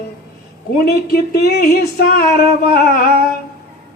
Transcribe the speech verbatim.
कुणी कितीही सारवा